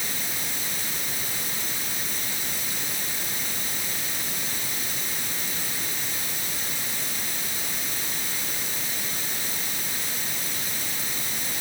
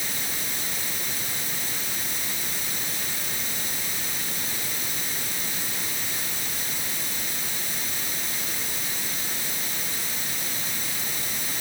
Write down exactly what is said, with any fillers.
(no speech)